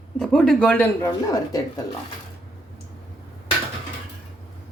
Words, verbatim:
இதை போட்டு கோல்டன் ப்ரௌனில் வறுத்து எடுத்துடலாம்.